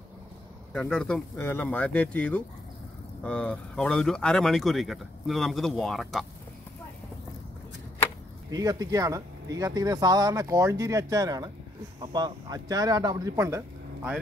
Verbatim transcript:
രണ്ടിടത്തും ഇതെല്ലാം മാരിനേറ്റ് ചെയ്തു. അവിടെ ഒരു അരമണിക്കൂർ ഇരിക്കട്ടെ, എന്നിട്ട് നമുക്കിത് വറക്കാം. തീ കത്തിക്കുകയാണ്. തീ കത്തിക്കുന്നത് സാധാരണ കോഴഞ്ചേരി അച്ചാരാണ്. അപ്പോൾ അച്ചാരായിട്ട് അവിടെ ഇരിപ്പുണ്ട്.